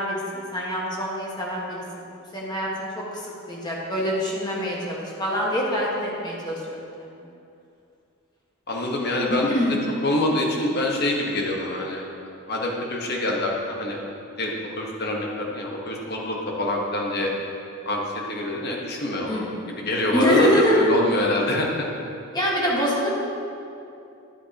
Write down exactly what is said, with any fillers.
birisin, sen yalnız olmayı seven birisin. Bu senin hayatını çok kısıtlayacak. Böyle düşünmemeye çalış falan diye telkin etmeye çalışıyorum. Anladım, yani ben de çok olmadığı için ben şey gibi geliyor bana, hani madem kötü bir şey geldi aklına, hani bir otobüsten örnek verdin ya, otobüs bozulursa falan filan diye anksiyete geliyor, ne düşünme gibi geliyor bana. Öyle olmuyor herhalde. Yani bir de bozulup